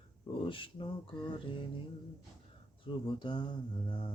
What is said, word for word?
প্রশ্ন করেনি ধ্রুব তারা।